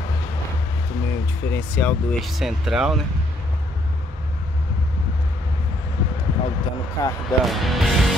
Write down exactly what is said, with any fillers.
Também o diferencial do eixo central, né? Faltando cardão.